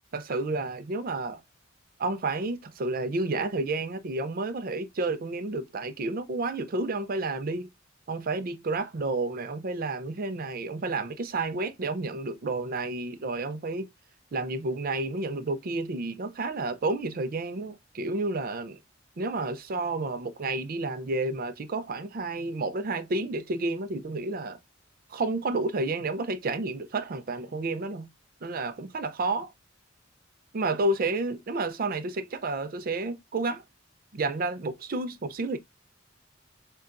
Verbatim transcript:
Thật sự là nếu mà ông phải thật sự là dư dả thời gian á, thì ông mới có thể chơi được con game đó được, tại, kiểu, nó có quá nhiều thứ để ông phải làm đi. Ông phải đi Grab đồ nè, ông phải làm như thế này, ông phải làm mấy cái side quest để ông nhận được đồ này, rồi ông phải làm nhiệm vụ này mới nhận được đồ kia thì nó khá là tốn nhiều thời gian á. Kiểu như là, nếu mà so mà một ngày đi làm về mà chỉ có khoảng hai một đến hai tiếng để chơi game á, thì tôi nghĩ là không có đủ thời gian để ông có thể trải nghiệm được hết hoàn toàn một con game đó đâu, nên là cũng khá là khó. Nhưng mà tôi sẽ nếu mà sau này tôi sẽ chắc là tôi sẽ cố gắng dành ra một xíu một xíu thì